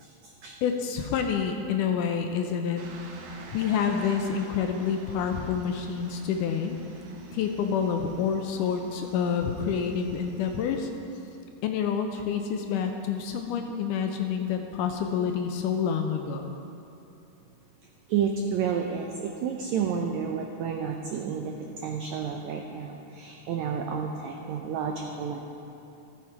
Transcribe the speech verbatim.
It's funny in a way, isn't it? We have these incredibly powerful machines today, capable of all sorts of creative endeavors, and it all traces back to someone imagining that possibility so long ago. It really is. It makes you wonder what we're not seeing the potential of right now in our own technological life.